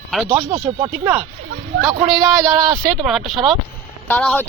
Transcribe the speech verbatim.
আরে দশ বছর পর, ঠিক না? তখন এরা যারা আছে তোমার হাতটা সরাও, তারা হয়তো